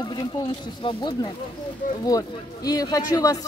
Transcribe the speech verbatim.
Будем полностью свободны. Вот. И хочу вас